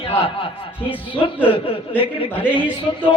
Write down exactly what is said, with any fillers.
हाँ, ही शुद्ध, लेकिन भले ही शुद्ध